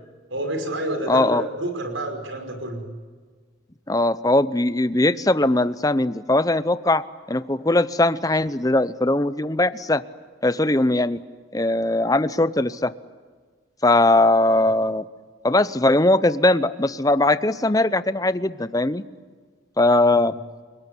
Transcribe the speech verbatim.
هو بيكسب ايوه، ده اه اه البروكر بقى والكلام ده كله. اه فهو بي- بيكسب لما السهم ينزل، فمثلا يتوقع ان كوكاكولا السهم بتاعها ينزل دلوقتي، فيقوم يقوم بايع السهم، آه سوري، يقوم يعني آه عامل شورت للسهم، ف فبس فيقوم هو كسبان بقى، بس بعد كده السهم هيرجع تاني عادي جدا، فاهمني؟ ف